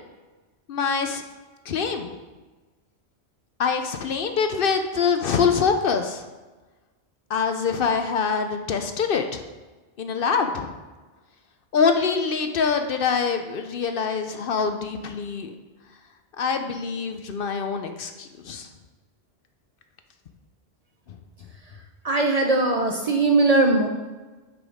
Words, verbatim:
My s- claim. I explained it with uh, full focus, as if I had tested it in a lab. Only later did I realize how deeply I believed my own excuse. I had a similar